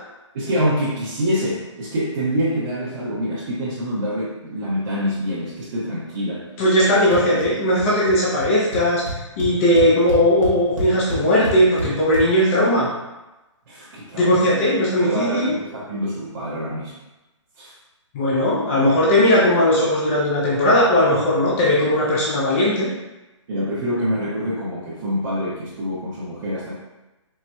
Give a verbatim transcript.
Es que aunque quisiese, es que tendría que darles algo. Mira, estoy pensando en darle la mitad de mis bienes, que esté tranquila. Pues ya está, divórciate. No hace falta que desaparezcas y te como, o finjas tu muerte, porque el pobre niño el trauma. Divórciate, no es tan difícil. Está haciendo su padre ahora mismo. Bueno, a lo mejor te mira como a los ojos durante una temporada, o a lo mejor no, te ve como una persona valiente. Mira, prefiero que me recuerde como que fue un padre que estuvo con su mujer hasta